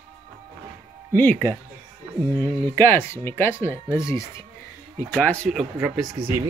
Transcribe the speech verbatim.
Mica, Micácio, Micácio, né? Não existe. Micácio, eu já pesquisei.